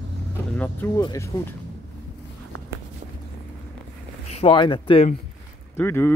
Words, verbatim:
De natuur is goed. Zwaai naar Tim. Doei doei.